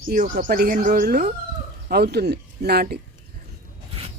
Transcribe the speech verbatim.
ఈ ఒక పదిహేను రోజులు అవుతుంది నాటి.